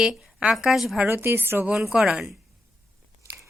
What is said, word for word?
আকাশ ভারতী শ্রবণ করান।